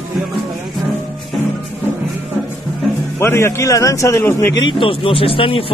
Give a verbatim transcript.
Bueno, y aquí la danza de los negritos nos están informando.